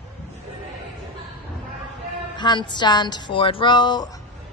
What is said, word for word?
Handstand, forward roll.